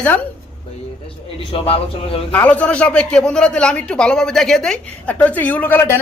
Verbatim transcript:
জান আলোচনা সাপেক্ষে বন্ধুরা, তাহলে আমি একটু ভালোভাবে দেখিয়ে দেই। একটা হচ্ছে ইউলো কালার